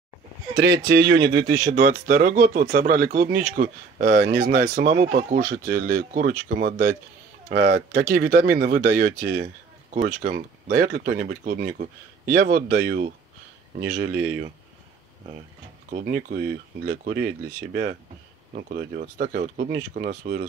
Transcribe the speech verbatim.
третьего июня две тысячи двадцать второй год. Вот собрали клубничку. Не знаю, самому покушать или курочкам отдать. Какие витамины вы даете курочкам? Дает ли кто-нибудь клубнику? Я вот даю, не жалею. Клубнику и для курей, и для себя. Ну, куда деваться. Такая вот клубничка у нас выросла.